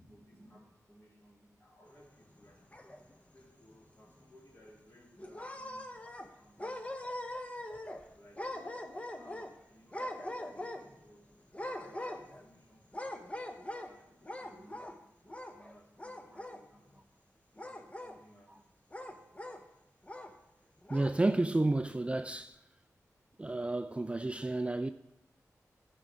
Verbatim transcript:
for this type of information. I would like you to like just explain to us as somebody that is very good at um, like um, you know, Yeah, thank you so much for that uh, conversation. I really